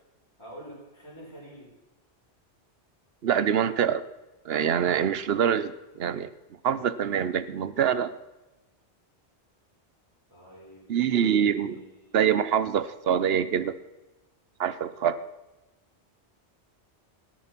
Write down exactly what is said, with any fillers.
اقول لك خان الخليلي. لا دي منطقة، يعني مش لدرجة يعني محافظة تمام، لكن منطقة لا. طيب في ماشي. زي محافظة في السعودية كده، عارف الخرج.